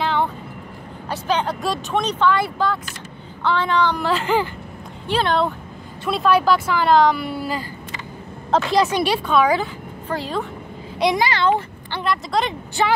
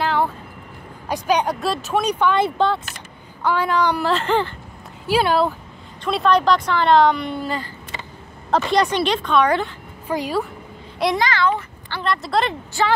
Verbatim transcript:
Now, I spent a good twenty-five bucks on, um, you know, twenty-five bucks on, um, a P S N gift card for you. And now, I'm gonna have to go to John